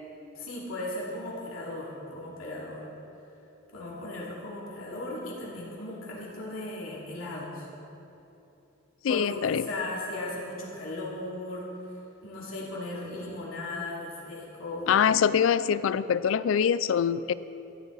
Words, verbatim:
Sí, puede ser como operador, como operador. Podemos ponerlo como operador y también como un carrito de helados, Sí, porque estaría. quizás si hace mucho calor, no sé, y poner limonada, refresco. Ah, eso te iba a decir con respecto a las bebidas, son